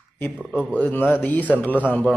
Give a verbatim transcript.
ഈ ഈ സെൻറ്ററിലെ സാധനം